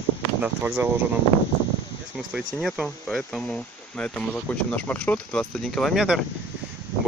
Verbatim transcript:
на автовокзал уже нам смысла идти нету, поэтому на этом мы закончим наш маршрут. двадцать один километр.